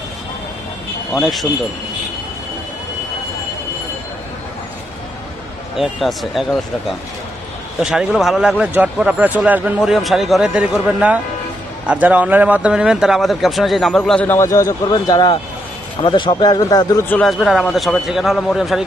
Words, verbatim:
অনেক সুন্দর। একটা আছে এগারোশো টাকা। তো শাড়িগুলো ভালো লাগলে ঝটপট আপনারা চলে আসবেন মরিয়ম শাড়ি ঘরে, দেরি করবেন না। আর যারা অনলাইনের মাধ্যমে নেবেন তারা আমাদের ক্যাপশনে যে নাম্বারগুলো আছে নাম্বার যোগাযোগ করবেন। যারা আমাদের শপে আসবেন তারা দ্রুত চলে আসবেন। আর আমাদের শপের ঠিকানা হলো মরিয়ম শাড়ি